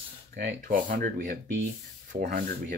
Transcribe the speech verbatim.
Okay, twelve hundred, we have B. four hundred, we have